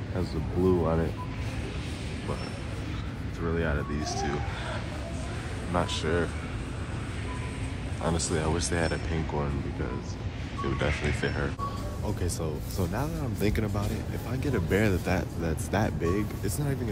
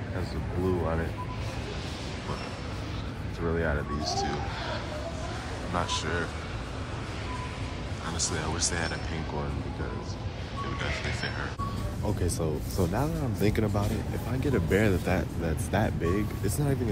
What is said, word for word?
has the blue on it, but it's really out of these two. I'm not sure. Honestly, I wish they had a pink one because it would definitely fit her. Okay, so so now that I'm thinking about it, if I get a bear that, that that's that big, it's not even